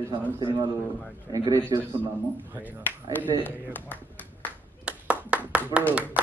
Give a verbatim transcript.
సినిమాలు ఎంకరేజ్ చేస్తున్నాము. అయితే ఇప్పుడు